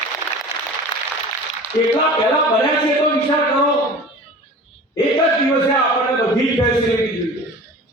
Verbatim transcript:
એકલા પહેલા ભર્યા છે તો વિચાર કરો, એક જ દિવસે આપણને બધી ફેસિલિટી જોઈએ.